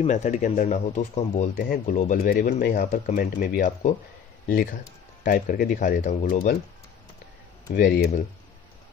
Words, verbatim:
Method के अंदर ना हो तो उसको हम बोलते हैं ग्लोबल वेरिएबल। मैं यहाँ पर कमेंट में भी आपको लिखा टाइप करके दिखा देता हूँ, ग्लोबल वेरिएबल।